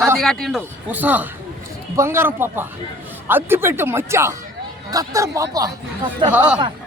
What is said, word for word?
అది కట్టిండు ఉసా బంగారం పాప అగ్గిపెట్టు మచ్చ కత్తర పాప